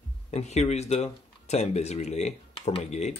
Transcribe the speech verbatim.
And here is the time base relay for my gate.